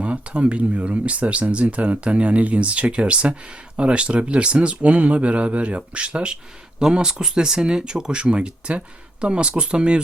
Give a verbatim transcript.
Tam bilmiyorum. İsterseniz internetten, yani ilginizi çekerse araştırabilirsiniz. Onunla beraber yapmışlar. Damaskus deseni çok hoşuma gitti. Damaskus'ta mevzu